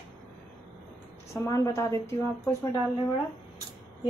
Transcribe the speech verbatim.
सामान बता देती हूँ आपको इसमें डालने वाला।